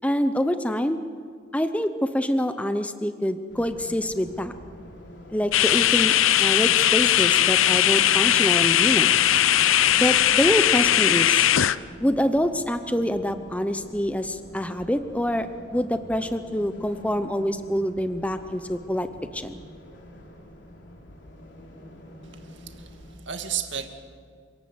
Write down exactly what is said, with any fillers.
And over time, I think professional honesty could coexist with tact, like creating uh, workspaces that are both functional and human. But the real question is, would adults actually adopt honesty as a habit, or would the pressure to conform always pull them back into polite fiction? I suspect